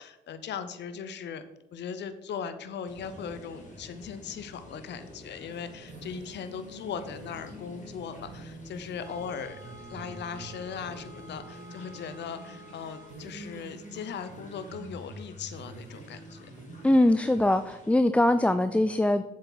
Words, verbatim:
呃，这样其实就是我觉得这做完之后应该会有一种神清气爽的感觉，因为这一天都坐在那儿工作嘛，就是偶尔拉一拉伸啊什么的，就会觉得，呃，就是接下来工作更有力气了那种感觉。嗯，是的，因为你刚刚讲的这些